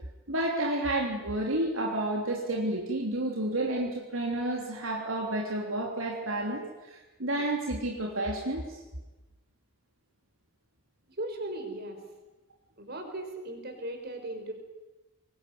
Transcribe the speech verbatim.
But I had worry about the stability. Do rural entrepreneurs have a better work-life balance than city professionals? Usually, yes. Work is integrated into